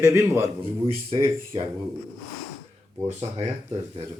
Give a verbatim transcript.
Sebebi mi var bunun? Bu iş zevk yani bu borsa hayattır derim.